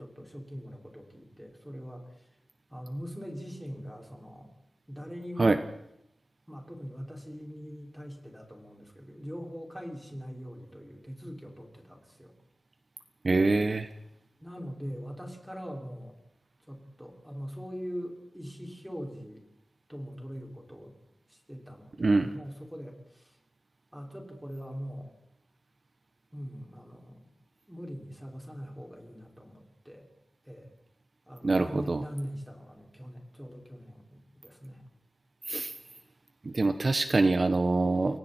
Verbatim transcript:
ちょっとショッキングなことを聞いて、それはあの娘自身がその誰にも、はい、まあ、特に私に対してだと思うんですけど、情報を開示しないようにという手続きを取ってたんですよ。えー、なので私からはもうちょっとあのそういう意思表示とも取れることをしてたので、うん、もうそこであちょっとこれはもう、うん、あの無理に探さない方がいいなと思って、えー、あのなるほど。断念したのが、ね、去年ちょうど去年ですね。でも確かにあの